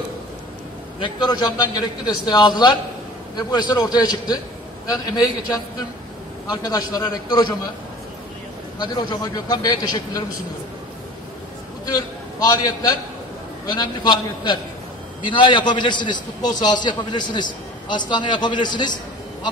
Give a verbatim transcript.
Rektör hocamdan gerekli desteği aldılar ve bu eser ortaya çıktı. Ben emeği geçen tüm arkadaşlara, rektör hocama, Kadir hocama, Gökhan Bey'e teşekkürlerimi sunuyorum. Bu tür faaliyetler önemli faaliyetler. Bina yapabilirsiniz, futbol sahası yapabilirsiniz, hastane yapabilirsiniz.